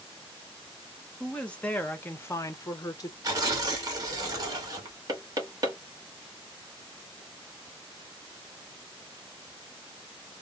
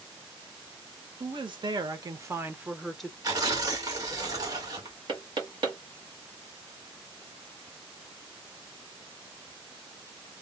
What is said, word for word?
Who is there I can find for her to...